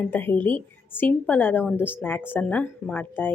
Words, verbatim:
ಅಂತ ಹೇಳಿ ಸಿಂಪಲ್ ಆದ ಒಂದು ಸ್ನ್ಯಾಕ್ಸನ್ನು ಮಾಡ್ತಾ